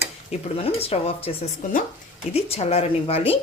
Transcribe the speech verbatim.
ఇప్పుడు మనం stove off చేసేసుకుందాం. ఇది చల్లారనివ్వాలి.